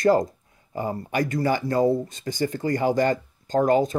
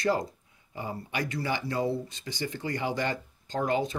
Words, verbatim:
show. Um, I do not know specifically how that part all